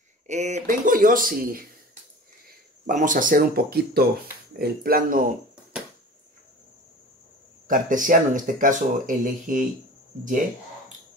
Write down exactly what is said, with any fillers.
Eh, vengo yo si vamos a hacer un poquito el plano cartesiano, en este caso el eje Y.